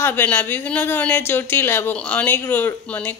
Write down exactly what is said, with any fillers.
হবে না। বিভিন্ন ধরনের জটিল এবং অনেক মানে